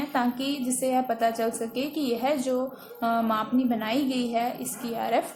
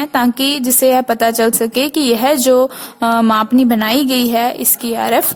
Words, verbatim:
ताकि जिसे यह पता चल सके कि यह जो मापनी बनाई गई है इसकी आर एफ